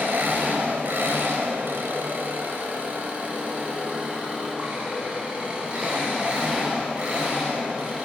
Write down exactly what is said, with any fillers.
(no speech)